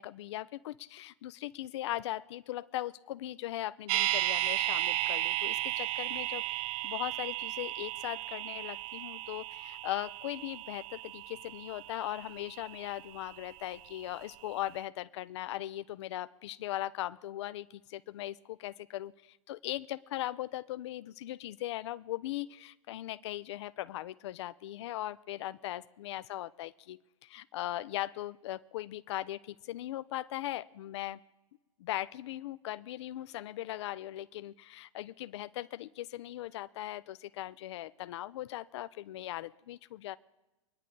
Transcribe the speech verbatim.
कभी या फिर कुछ दूसरी चीज़ें आ जाती हैं तो लगता है उसको भी जो है अपनी दिनचर्या में शामिल कर लूँ। तो इसके चक्कर में जब बहुत सारी चीज़ें एक साथ करने लगती हूँ तो अ, कोई भी बेहतर तरीके से नहीं होता है और हमेशा मेरा दिमाग रहता है कि अ, इसको और बेहतर करना है। अरे! ये तो मेरा पिछले वाला काम तो हुआ नहीं ठीक से तो मैं इसको कैसे करूँ? तो एक जब खराब होता है तो मेरी दूसरी जो चीज़ें हैं ना वो भी कहीं न कहीं जो है प्रभावित हो जाती है और फिर अंत में ऐसा होता है कि अ, या तो अ, कोई भी कार्य ठीक से नहीं हो पाता है, मैं बैठी भी हूँ, कर भी रही हूँ, समय भी लगा रही हूँ लेकिन अ, क्योंकि बेहतर तरीके से नहीं हो जाता है तो उसके कारण जो है तनाव हो जाता है, फिर मेरी आदत भी छूट जा